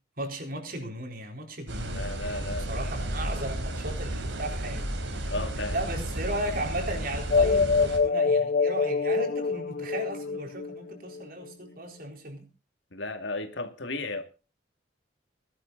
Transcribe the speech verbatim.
ماتش ماتش جنوني يعني، ماتش جنوني. لا لا لا لا. بصراحة من أعظم الماتشات اللي شفتها في حياتي. اه فعلا. لا بس إيه رأيك عامة يعني تقيم برشلونة؟ يعني إيه رأيك؟ يعني أنت كنت متخيل أصلا إن برشلونة كانت ممكن توصل، لا وصلت له أصلا الموسم ده؟ لا لا، أي طب طبيعي.